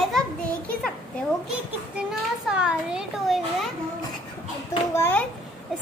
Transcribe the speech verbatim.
आप देख ही सकते हो कि कितना सारे टॉयज हैं। तो गाइस